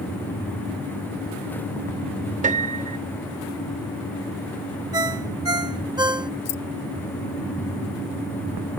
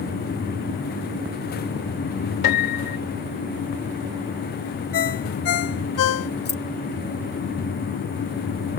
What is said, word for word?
(no speech)